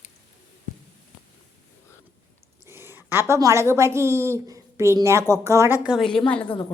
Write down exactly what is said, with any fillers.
അപ്പം മുളക് ബജി പിന്നെ കൊക്കവടൊക്കെ വലിയ മല തിന്നു.